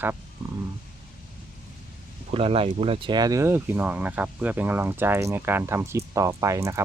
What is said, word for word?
ครับผู้ละไลค์ผู้ละแชร์เด้อพี่น้องนะครับเพื่อเป็นกำลังใจในการทำคลิปต่อไปนะครับ